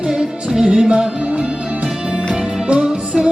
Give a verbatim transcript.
했지만